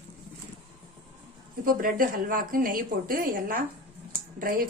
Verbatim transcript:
இப்போ பிரெட் ஹல்வாக்கு நெய் போட்டு எல்லாம் ட்ரை